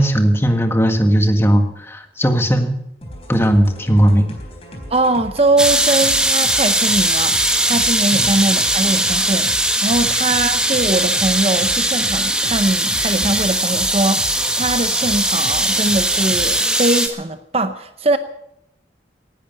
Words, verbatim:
喜欢听一个歌手，就是叫周深，不知道你听过没？哦，周深他太出名了，他今年也在墨尔本开过演唱会，然后他是我的朋友，是现场看开演唱会的朋友说，他的现场真的是非常的棒，虽然。